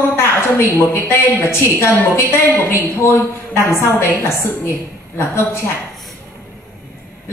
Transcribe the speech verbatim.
tạo cho mình một cái tên, và chỉ cần một cái tên của mình thôi, đằng sau đấy là sự nghiệp, là công trạng.